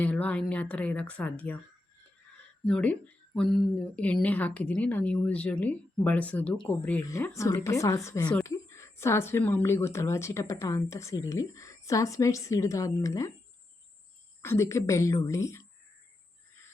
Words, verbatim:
ಅಲ್ವಾ, ಇನ್ನು ಆ ಥರ ಇರೋಕ್ಕೆ ಸಾಧ್ಯ. ನೋಡಿ ಒಂದು ಎಣ್ಣೆ ಹಾಕಿದ್ದೀನಿ. ನಾನು ಯೂಶ್ವಲಿ ಬಳಸೋದು ಕೊಬ್ಬರಿ ಎಣ್ಣೆ. ಸ್ವಲ್ಪ ಸಾಸಿವೆ ಹಾಕಿ, ಸಾಸಿವೆ ಮಾಮೂಲಿ ಗೊತ್ತಲ್ವ ಚಿಟಪಟ ಅಂತ ಸಿಡಿಲಿ. ಸಾಸಿವೆ ಸಿಡಿದಾದ್ಮೇಲೆ ಅದಕ್ಕೆ ಬೆಳ್ಳುಳ್ಳಿ,